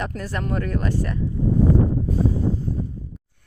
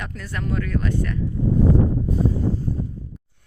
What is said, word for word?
так не заморилася.